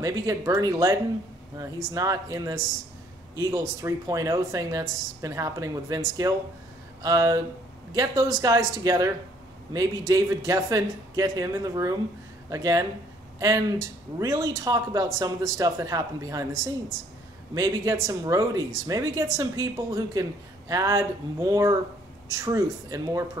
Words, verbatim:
Maybe get Bernie Ledden. Uh, he's not in this Eagles three point oh thing that's been happening with Vince Gill. Uh, get those guys together. Maybe David Geffen, get him in the room again, and really talk about some of the stuff that happened behind the scenes. Maybe get some roadies. Maybe get some people who can add more truth and more